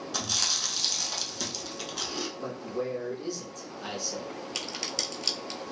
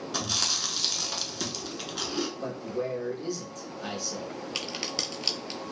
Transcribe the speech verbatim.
But where is it? I said.